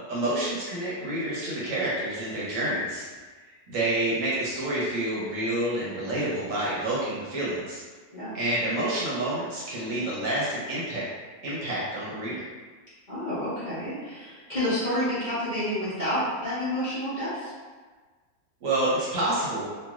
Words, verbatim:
Emotions connect readers to the characters in their journeys. They make the story feel real and relatable by evoking feelings. Yeah. And emotional moments can leave a lasting impact impact on the reader. Oh, okay. Can a story be captivating without that emotional depth? Well, it's possible